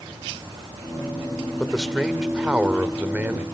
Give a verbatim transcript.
But the strange power of demanding